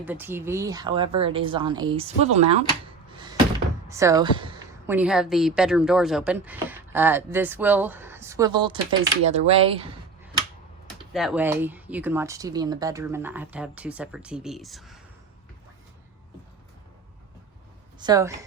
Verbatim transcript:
The T V, however, it is on a swivel mount. So when you have the bedroom doors open, uh, this will swivel to face the other way. That way you can watch T V in the bedroom and not have to have two separate T Vs. So